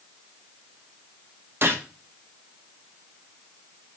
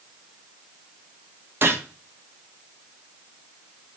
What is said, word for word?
(no speech)